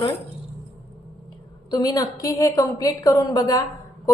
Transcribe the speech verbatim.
तुम्ही नक्की हे कंप्लीट करून बघा.